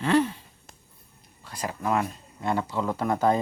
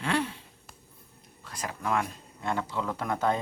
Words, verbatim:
Hmm. Kasarap naman. Yan, napakuluto na tayo.